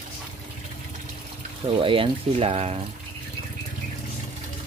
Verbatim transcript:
So ayan sila.